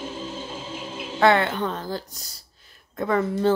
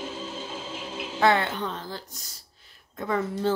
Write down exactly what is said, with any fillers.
Alright, hold on, let's grab our milk.